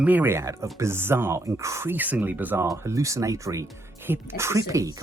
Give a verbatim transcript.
myriad of bizarre, increasingly bizarre, hallucinatory, hip, trippy